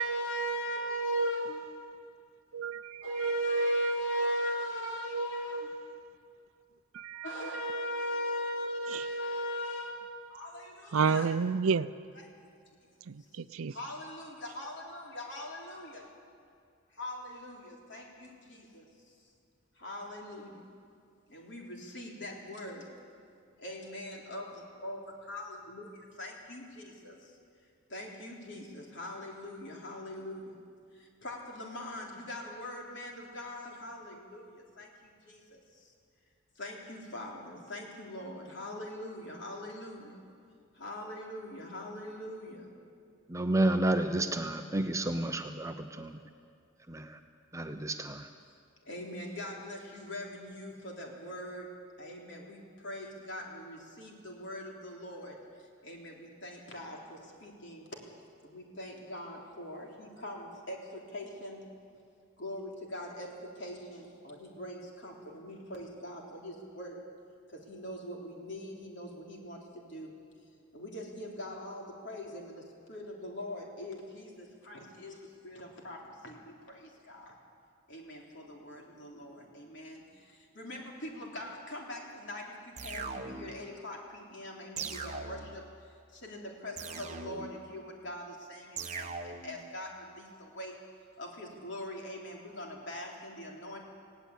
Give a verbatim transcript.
Hallelujah. Thank you, Jesus. Hallelujah, hallelujah, hallelujah. Hallelujah. Thank you, Jesus. Hallelujah. And we receive that word. Amen. Of the Lord. Hallelujah. Thank you, Jesus. Thank you, Jesus. Hallelujah, hallelujah. Prophet Lamont, you got a word, man of God? Hallelujah. Thank you, Jesus. Thank you, Father. Thank you, Lord. Hallelujah, hallelujah. Hallelujah, hallelujah. No, ma'am, not at this time. Thank you so much for the opportunity. Amen. Not at this time. Amen. God bless you, Reverend, you for that word. Amen. We praise God. We receive the word of the Lord. Amen. We thank God for speaking. We thank God for he comes exhortation. Glory to God, exhortation, or he brings comfort. And we praise God for his work because he knows what we need. He knows what he wants to do. And we just give God all the praise. Amen. The Spirit of the Lord is Jesus Christ, is the Spirit of prophecy. We praise God. Amen. For the word of the Lord. Amen. Remember, people of God, come back tonight if you can. We're here at eight o'clock p m Amen. We have worship. Sit in the presence of the Lord and hear what God is saying. And as God releases the weight of his glory, amen, we're going to bask in the anointing